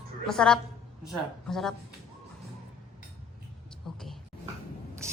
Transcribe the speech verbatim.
Masarap. Masarap. Masarap. Okay.